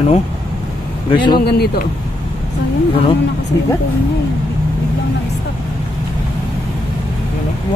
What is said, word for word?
Ano? Guys, ayun, hanggang dito. Sayang, ano na kasi yung phone niya. Biglang na-stop.